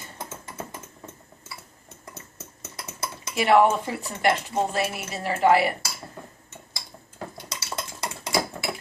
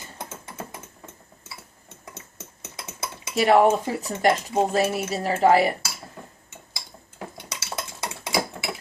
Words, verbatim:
get all the fruits and vegetables they need in their diet.